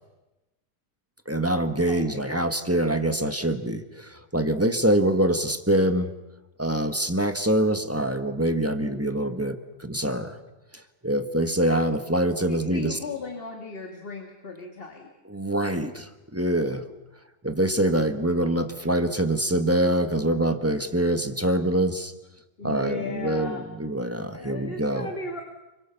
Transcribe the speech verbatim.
And that'll gauge like how scared I guess I should be. Like if they say we're going to suspend uh, snack service, all right, well maybe I need to be a little bit concerned. If they say I the flight attendants need to s- right, yeah. If they say like we're going to let the flight attendants sit down because we're about to experience some turbulence, all right, well, then we be like, ah, here we go.